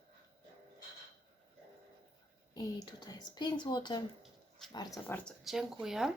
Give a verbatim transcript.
I tutaj jest pięć złotych. Bardzo, bardzo dziękuję.